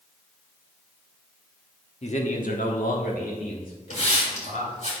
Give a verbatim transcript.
These Indians are no longer the Indians. Ah.